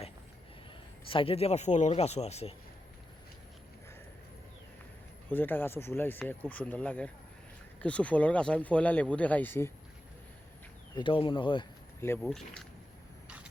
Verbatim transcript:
সাইডে দিয়ে আবার ফলর গাছও আছে, পুজোটা গাছও ফুলাইছে, খুব সুন্দর লাগে। কিছু ফলর গাছ আমি পয়লা লেবু দেখাইছি, এটাও মনে হয় লেবু।